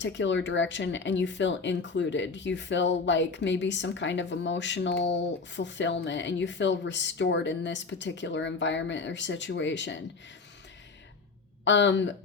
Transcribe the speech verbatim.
particular direction and you feel included. You feel like maybe some kind of emotional fulfillment and you feel restored in this particular environment or situation. Um,